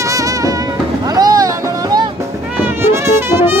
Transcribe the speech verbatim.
Halo, halo, halo.